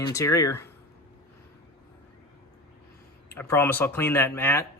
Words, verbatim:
Interior. I promise I'll clean that mat